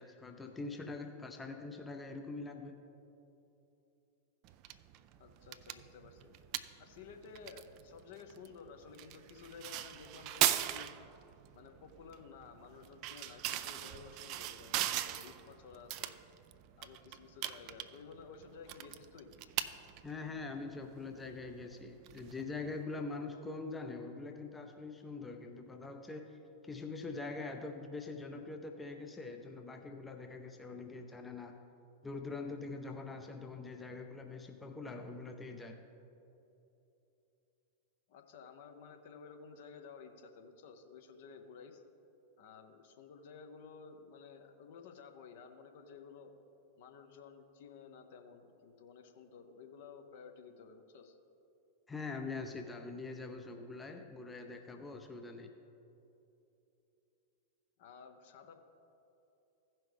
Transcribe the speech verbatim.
তো তিনশো টাকা বা সাড়ে তিনশো টাকা এরকমই লাগবে। আচ্ছা আচ্ছা বুঝতে পারছি। আর সিলেটে সব জায়গায় সুন্দর আসলে, কিন্তু কিছু জায়গায় মানে পপুলার না, মানুষজন চিনে না, আরও কিছু কিছু জায়গায় ওইসব জায়গায় গেছিস তুই? হ্যাঁ হ্যাঁ আমি সবগুলো জায়গায় গেছি। যে জায়গাগুলো মানুষ কম জানে ওগুলো কিন্তু আসলে সুন্দর, কিন্তু কথা হচ্ছে কিছু কিছু জায়গায় এত বেশি জনপ্রিয়তা পেয়ে গেছে এর জন্য বাকিগুলা দেখা গেছে অনেকে জানে না। দূর দূরান্ত থেকে যখন আসে তখন যে জায়গাগুলো বেশি পপুলার ওগুলোতেই যায়। আচ্ছা, আমার মানে তাহলে ওইরকম জায়গায় যাওয়ার ইচ্ছা আছে বুঝছস, ওইসব জায়গায় ঘুরাইস। আর সুন্দর জায়গাগুলো মানে ওগুলো তো যাবোই, আর মনে কর যেগুলো মানুষজন চিনে না তেমন কিন্তু অনেক সুন্দর, ওইগুলাও প্রায়োরিটি দিতে হবে বুঝছস। হ্যাঁ আমি আছি তো, আমি নিয়ে যাব সবগুলাই, ঘুরাইয়া দেখাবো, অসুবিধা নেই। আর সাদা